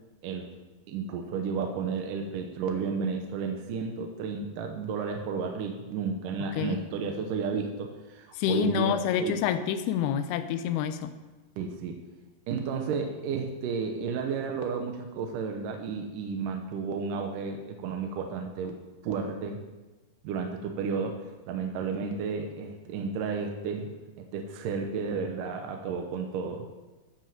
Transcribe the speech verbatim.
el, incluso llegó a poner el petróleo en Venezuela en ciento treinta dólares por barril. Nunca en la, en la Ok. historia eso se había visto. Hoy Sí, en no, o día, sea, de hecho es sí, altísimo, es altísimo eso. sí, sí. Entonces, este, él había logrado muchas cosas, de verdad, y, y mantuvo un auge económico bastante fuerte durante su periodo. Lamentablemente, este, entra este, este ser que de verdad acabó con todo.